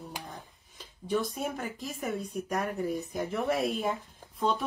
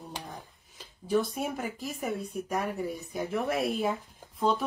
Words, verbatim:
Yo siempre quise visitar Grecia. Yo veía fotos